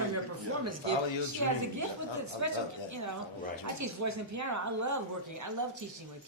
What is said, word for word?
Her performance gift. She has a gift with the special, you know. Right. I teach voice and piano. I love working. I love teaching with